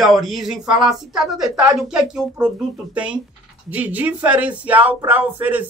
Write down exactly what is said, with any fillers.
a origem, falasse cada detalhe, o que é que o produto tem de diferencial para oferecer.